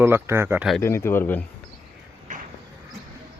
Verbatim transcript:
লাখ টাকা কাঠা, এটা নিতে পারবেন।